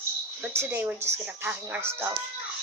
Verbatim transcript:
But today we're just gonna packing our stuff.